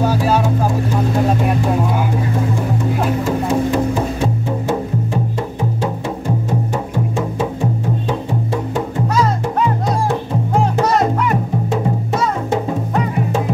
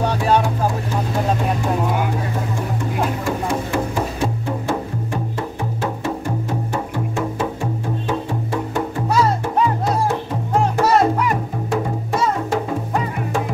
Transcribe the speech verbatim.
Lagi arah sabut masker lah pengen channel.